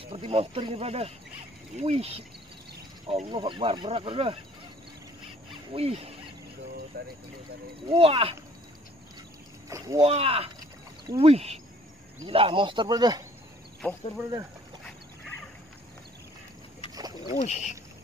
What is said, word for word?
Seperti monster ini pada. Wih, Allah Akbar, berat pada. Wih, wah, wah, wih, gila monster pada, monster pada. Wih.